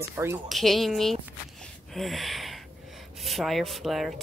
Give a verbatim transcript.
Are you kidding me? Fire flatter.